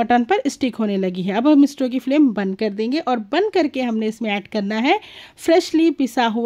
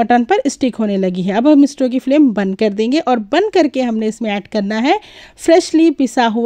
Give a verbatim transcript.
Button पर stick होने लगी है। अब हम स्टोव की फ्लेम बंद कर देंगे और बंद करके हमने इसमें ऐड करना है फ्रेशली पिसा हुआ